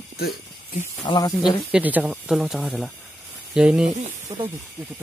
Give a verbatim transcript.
Oke, alang kasih cari. Ya, dia cakap tolong cakap adalah. Ya ini